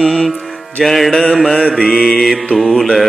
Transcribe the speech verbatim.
जडमदे तुल